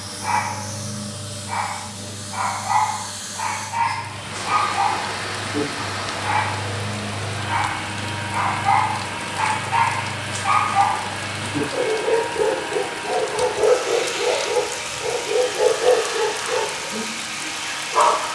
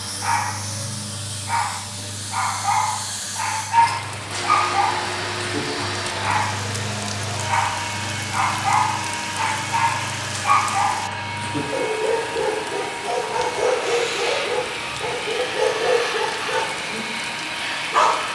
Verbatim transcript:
(no speech)